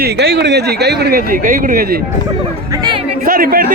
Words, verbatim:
கை கொடுங்க ஜி, கை கொடுங்க ஜி, கை கொடுங்க ஜி. சரி.